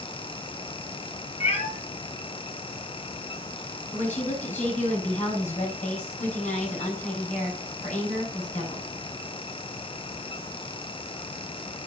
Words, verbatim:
When she looked at Jehu and beheld his red face, squinting eyes, and untidy hair, her anger was doubled.